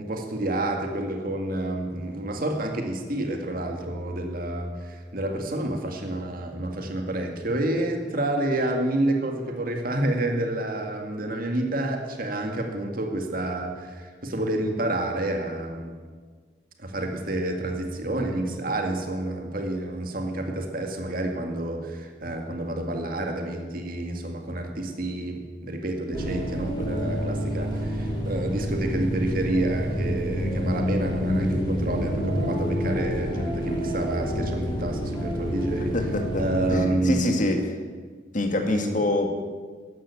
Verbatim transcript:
un po' studiate, quelle con um, una sorta anche di stile, tra l'altro, della, della persona, mi affascina, mi affascina parecchio. E tra le mille cose che vorrei fare della, della mia vita c'è anche appunto questa, questo voler imparare a, a fare queste transizioni, mixare, insomma. Poi non so, mi capita spesso magari quando, eh, quando vado a ballare ad eventi, insomma, con artisti, ripeto, decenti, no? Quella classica eh, discoteca di periferia che, che malapena non è neanche un controller, perché ho provato a beccare gente che mixava schiacciando un tasto sul Virtual D J. um, sì, sì, sì, ti capisco